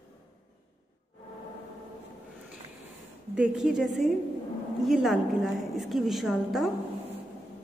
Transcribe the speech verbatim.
देखिए जैसे ये लाल किला है, इसकी विशालता